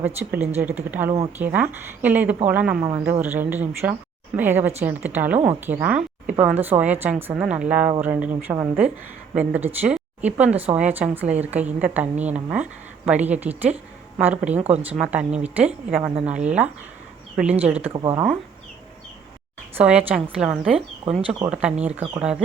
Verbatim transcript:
வச்சு பிழிஞ்சு எடுத்துக்கிட்டாலும் ஓகே தான். இல்லை இது போல் நம்ம வந்து ஒரு ரெண்டு நிமிஷம் வேக வச்சு எடுத்துட்டாலும் ஓகே தான். இப்போ வந்து சோயா சங்க்ஸ் வந்து நல்லா ஒரு ரெண்டு நிமிஷம் வந்து வெந்துடுச்சு. இப்போ இந்த சோயா சங்க்ஸில் இருக்க இந்த தண்ணியை நம்ம வடிகட்டிட்டு மறுபடியும் கொஞ்சமாக தண்ணி விட்டு இதை வந்து நல்லா பிழிஞ்சு எடுத்துக்க போகிறோம். சோயா சங்க்ஸில் வந்து கொஞ்சம் கூட தண்ணி இருக்கக்கூடாது.